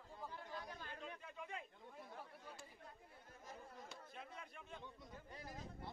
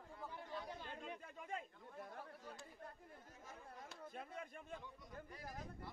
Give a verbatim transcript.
Siap, siap, siap.